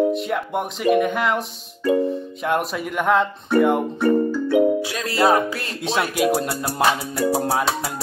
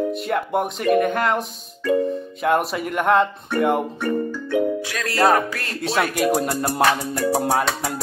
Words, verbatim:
Chef Boxing in the house. Shoutout sa inyo lahat. Yo. Yeah. Isang kiko na naman ang nagpamalas ng